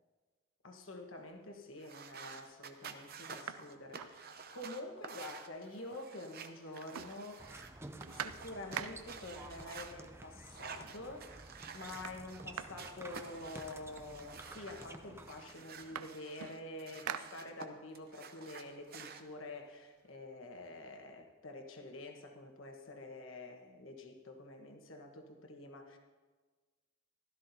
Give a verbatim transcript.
Assolutamente sì, non è assolutamente da escludere. Comunque guarda, io per un giorno sicuramente tornerei nel passato, ma in un passato sì, a parte il fascino di vedere, tastare dal vivo proprio le, le culture eh, per eccellenza, come può essere l'Egitto, come hai menzionato tu prima.